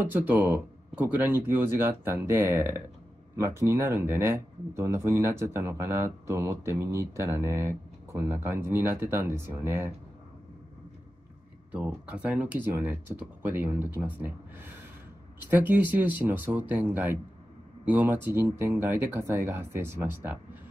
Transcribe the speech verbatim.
ちょっと小倉に行く用事があったんで、まあ気になるんでね、どんな風になっちゃったのかなと思って見に行ったらね、こんな感じになってたんですよね。えっと、火災の記事をね、ちょっとここで読んどきますね。北九州市の商店街、魚町銀天街で火災が発生しました。